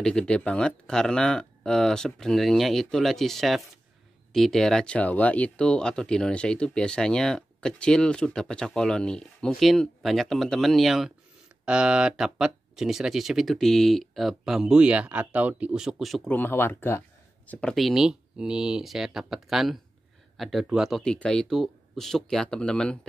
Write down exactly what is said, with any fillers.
gede banget karena e, sebenarnya itu laci chef di daerah Jawa itu atau di Indonesia itu biasanya kecil sudah pecah koloni. Mungkin banyak teman-teman yang e, dapat jenis laci chef itu di e, bambu ya, atau di usuk-usuk rumah warga seperti ini. Ini saya dapatkan ada dua atau tiga itu usuk ya teman-teman.